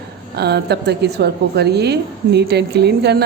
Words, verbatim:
तब तक इस वर्क को करिए, नीट एंड क्लीन करना